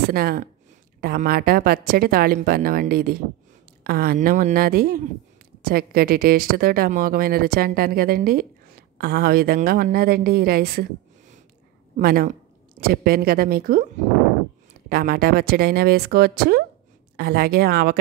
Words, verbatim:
టమాటా పచ్చడి తాళింపు అన్నం అండి ఇది. ఆ అన్నం ఉన్నది చక్కటి టేస్ట్తో అమోఘమైన రుచి అంటాను కదండి, ఆ విధంగా ఉన్నదండి ఈ రైస్. మనం చెప్పాను కదా మీకు, టమాటా పచ్చడి అయినా వేసుకోవచ్చు, అలాగే ఆవకాయ